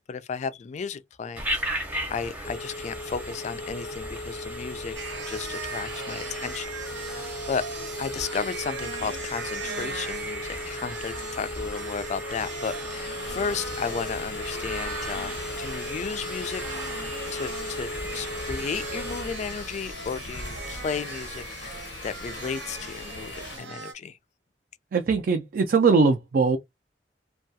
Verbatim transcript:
But if I have the music playing, I I just can't focus on anything because the music just attracts my attention. But I discovered something called concentration music. I'd like to talk a little more about that. But first, I want to understand, uh, do you use music to, to s- create your mood and energy, or do you play music that relates to your mood and energy? I think it it's a little of both.